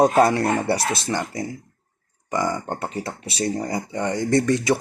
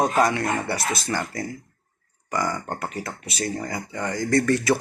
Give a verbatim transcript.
Kano yung nagastos natin. Pa, papakita ko po sa inyo at uh, ibibidyo